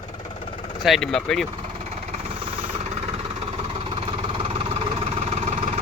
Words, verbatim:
સાઈડમાં પડ્યું.